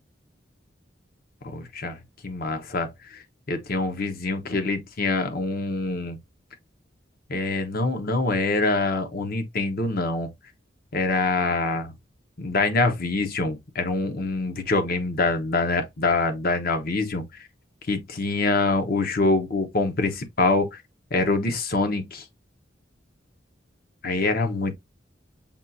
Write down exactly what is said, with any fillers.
Poxa, que massa. Eu tinha um vizinho que ele tinha um. É, não, não era um Nintendo, não. Era Dynavision. Era um, um videogame da, da, da Dynavision que tinha o jogo como principal, era o de Sonic. Aí era muito.